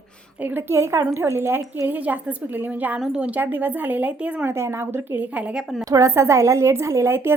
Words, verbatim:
तर इकडे केळी काढून ठेवलेली आहे. केळी ही जास्तच पिकलेली म्हणजे आणून दोन चार दिवस झालेला आहे. तेच म्हणत आहे ना अगोदर केळी खायला घ्या पण थोडासा जायला लेट झालेला आहे. तेच